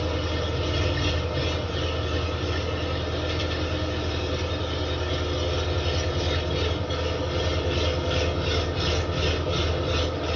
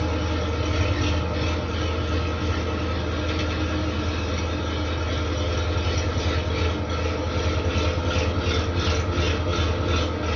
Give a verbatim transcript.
(no speech)